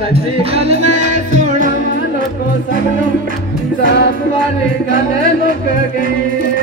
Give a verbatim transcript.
सच्ची गल मैं सुना लोको सबनों, हिसाब वाली गल मुक गई।